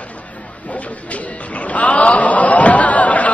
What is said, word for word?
Oh.